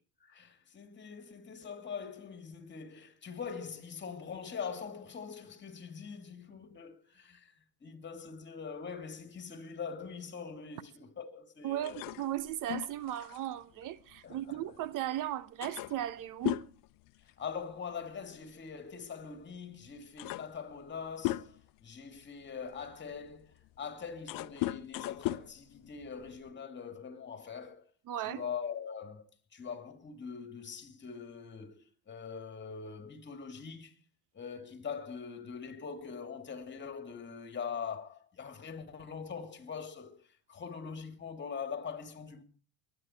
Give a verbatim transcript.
C'était, c'était sympa et tout. Ils étaient, tu vois, ils, ils sont branchés à cent pour cent sur ce que tu dis, du coup. euh, Ils doivent se dire, euh, ouais, mais c'est qui celui-là? D'où il sort, lui? Tu vois, c'est... Ouais, je trouve aussi c'est assez marrant en vrai. Mais sinon, quand t'es allé en Grèce, t'es allé où? Alors, moi, la Grèce, j'ai fait euh, Thessalonique, j'ai fait Platamonas, j'ai fait euh, Athènes. Athènes, ils ont des, des attractivités euh, régionales euh, vraiment à faire. Tu Ouais. as, euh, tu as beaucoup de, de sites euh, euh, mythologiques euh, qui datent de, de l'époque euh, antérieure, de, il y a, il y a vraiment longtemps, tu vois, je- chronologiquement dans la- l'apparition du monde.